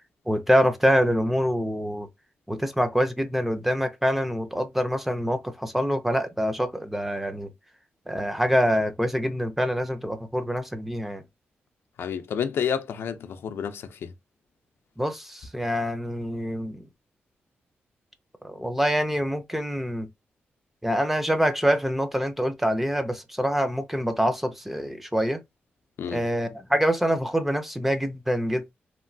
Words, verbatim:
وتعرف تعمل الأمور و... وتسمع كويس جدا اللي قدامك فعلا، وتقدر مثلا موقف حصل له، فلا ده شق ده يعني آه، حاجة كويسة جدا فعلا، لازم تبقى فخور بنفسك بيها يعني. حبيبي، طب انت ايه اكتر حاجة انت فخور بنفسك فيها؟ بص يعني، والله يعني ممكن، يعني أنا شبهك شوية في النقطة اللي أنت قلت عليها، بس بصراحة ممكن بتعصب س- شوية. امم. آه، حاجة بس أنا فخور بنفسي بيها جدا جدا،